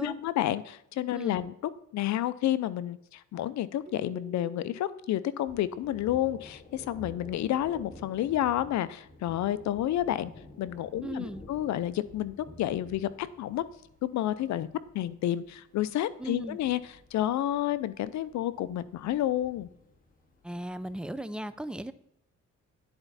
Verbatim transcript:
hông á bạn, cho nên là Ừm. lúc nào khi mà mình mỗi ngày thức dậy mình đều nghĩ rất nhiều tới công việc của mình luôn. Cái xong rồi mình nghĩ đó là một phần lý do á mà, trời ơi, tối á bạn, mình ngủ mà mình Ừm. cứ, gọi là, giật mình thức dậy vì gặp ác mộng á, cứ mơ thấy, gọi là, khách hàng tìm, rồi sếp tìm nữa Ừm. nè. Trời ơi, mình cảm thấy vô cùng mệt mỏi luôn. À, mình hiểu rồi nha, có nghĩa